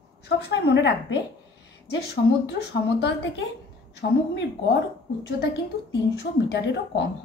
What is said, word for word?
সবসময় মনে রাখবে যে সমুদ্র সমতল থেকে সমভূমির গড় উচ্চতা কিন্তু তিনশো মিটারেরও কম।